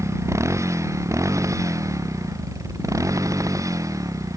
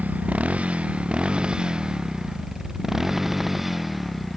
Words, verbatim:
(no speech)